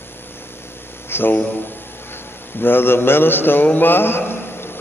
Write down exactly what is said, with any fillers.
So, Brother Minister Omar,